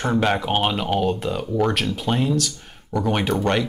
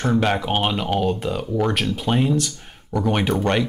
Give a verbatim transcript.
turn back on all of the origin planes. We're going to right